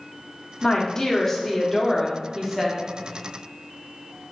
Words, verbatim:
"My dearest Theodora," he said.